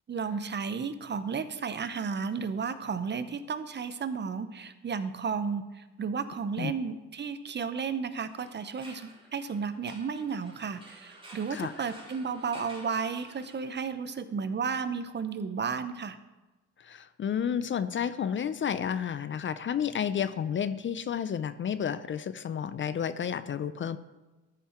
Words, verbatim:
ลองใช้ของเล่นใส่อาหารหรือว่าของเล่นที่ต้องใช้สมองอย่างคอมหรือว่าของเล่นที่เคี้ยวเล่นนะคะก็จะช่วยให้สุให้สุนัขเนี่ยไม่เหงาค่ะหรือว่าจะเปิค่ะ ดเพลงเบาๆเอาไว้ก็ช่วยให้รู้สึกเหมือนว่ามีคนอยู่บ้านค่ะ อืมสนใจของเล่นใส่อาหารนะคะถ้ามีไอเดียของเล่นที่ช่วยให้สุนัขไม่เบื่อหรือสึกสมองได้ด้วยก็อยากจะรู้เพิ่ม